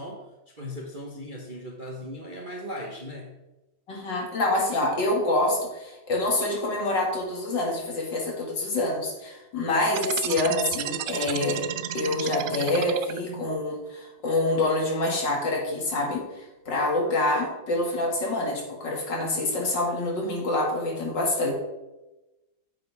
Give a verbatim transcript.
Tipo, recepçãozinha, assim, um jantarzinho, aí é mais light, né? Aham. Não, assim, ó, eu gosto. Eu não sou de comemorar todos os anos, de fazer festa todos os anos. Mas esse ano, assim, é, eu já até vi com um dono de uma chácara aqui, sabe? Pra alugar pelo final de semana. Tipo, eu quero ficar na sexta, no sábado e no domingo lá, aproveitando bastante.